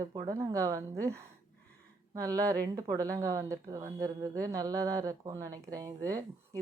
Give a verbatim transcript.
புடலங்காய் வந்து நல்லா ரெண்டு புடலங்காய் வந்துட்டு வந்திருந்தது. நல்லா தான் இருக்கும்னு நினைக்கிறேன். இது